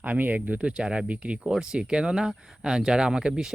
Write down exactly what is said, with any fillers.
আমি এক দুটো চারা বিক্রি করছি, কেননা যারা আমাকে বিশ্বাস